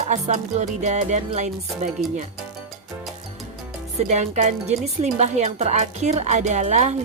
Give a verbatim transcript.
asam klorida, dan lain sebagainya. Sedangkan jenis limbah yang terakhir adalah